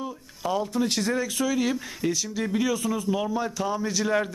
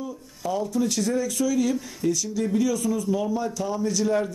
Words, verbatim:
altını çizerek söyleyeyim. E şimdi biliyorsunuz normal tamircilerde